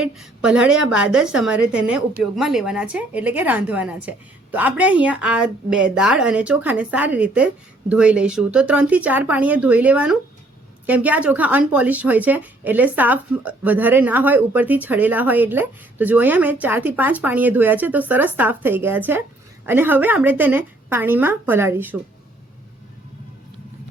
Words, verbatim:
પલાળ્યા બાદ જ તમારે તેને ઉપયોગમાં લેવાના છે, એટલે કે રાંધવાના છે. તો આપણે અહીંયા આ બે દાળ અને ચોખાને સારી રીતે ધોઈ લઈશું. તો ત્રણથી ચાર પાણીએ ધોઈ લેવાનું, કેમ કે આ ચોખા અનપોલિશ હોય છે એટલે સાફ વધારે ના હોય, ઉપરથી છડેલા હોય એટલે. તો જો અહીંયા મેં ચારથી પાંચ પાણીએ ધોયા છે તો સરસ સાફ થઈ ગયા છે. અને હવે આપણે તેને પાણીમાં પલાળીશું.